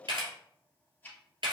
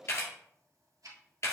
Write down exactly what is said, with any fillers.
(no speech)